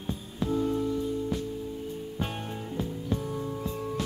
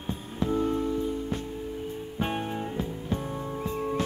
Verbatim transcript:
(no speech)